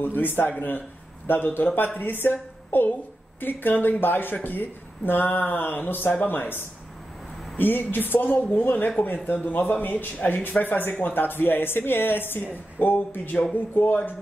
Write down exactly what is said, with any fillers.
do Instagram da doutora Patrícia ou clicando embaixo aqui na, no Saiba Mais. E de forma alguma, né, comentando novamente, a gente vai fazer contato via S M S é. ou pedir algum código.